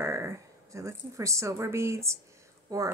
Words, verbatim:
Was I looking for silver beads or